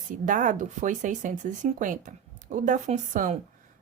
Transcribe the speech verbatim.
Esse dado foi seiscentos e cinquenta. O da função